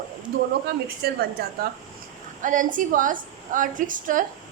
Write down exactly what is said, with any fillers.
दोनों का मिक्सचर बन जाता। अनंसी वॉज अ ट्रिकस्टर